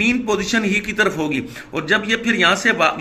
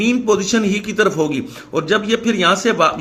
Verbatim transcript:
तीन पोजीशन ही की तरफ होगी और जब ये फिर यहाँ से